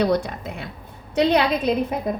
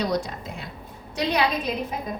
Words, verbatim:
हो जाते हैं। चलिए आगे क्लेरिफाई करते हैं।